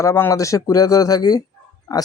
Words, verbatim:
সারা বাংলাদেশে কুরিয়ার করে থাকি।